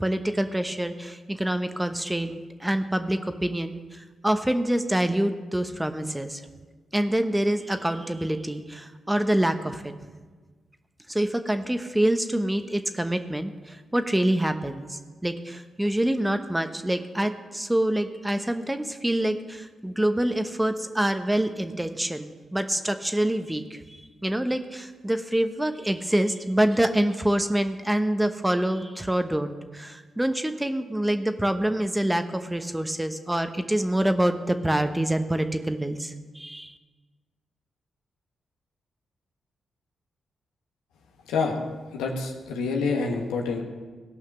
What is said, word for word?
Political pressure, economic constraint, and public opinion often just dilute those promises. And then there is accountability or the lack of it. So if a country fails to meet its commitment, what really happens? Like usually not much. Like I so like I sometimes feel like global efforts are well intentioned but structurally weak. You know, like the framework exists but the enforcement and the follow through don't. Don't you think like the problem is the lack of resources or it is more about the priorities and political wills? Yeah, that's really an important